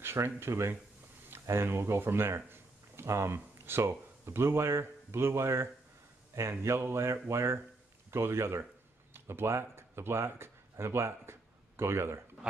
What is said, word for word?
shrink tubing, and we'll go from there. Um, so the blue wire, blue wire, and yellow wire go together. The black, the black, and the black go together.